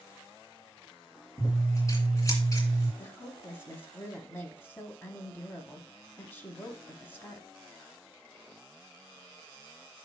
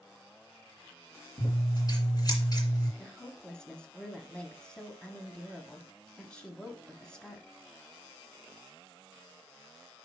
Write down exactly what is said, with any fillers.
The hopelessness grew at length so unendurable that she wrote with a start.